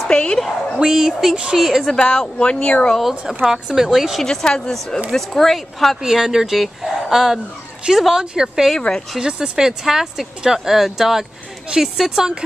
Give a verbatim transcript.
Spade. We think she is about one year old approximately. She just has this this great puppy energy. Um, she's a volunteer favorite. She's just this fantastic uh, dog. She sits on